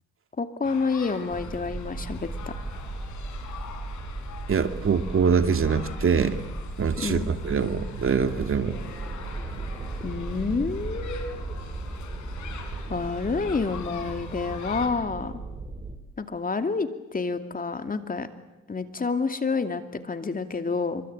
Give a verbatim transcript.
高校のいい思い出は今喋った。いや、高校だけじゃなくて、まあ、中うん。学でも大学でも。うーん。悪い思い出は、なんか悪いっていうか、なんかめっちゃ面白いなって感じだけど、